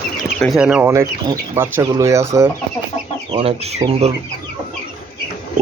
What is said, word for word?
এখানে অনেক বাচ্চাগুলোই আছে, অনেক সুন্দর